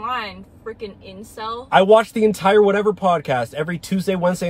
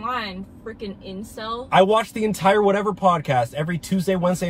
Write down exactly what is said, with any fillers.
Fine, freaking incel. I watch the entire whatever podcast every Tuesday, Wednesday,